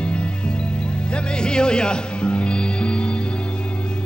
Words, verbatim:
Let me heal ya.